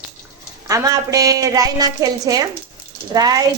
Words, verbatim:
આમાં આપણે રાઈ નાખેલ છે. રાઈ